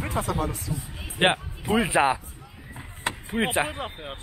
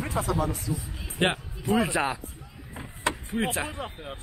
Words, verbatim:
Wildwasserbahn ist zu. Ja, Pulsar. Pulsar.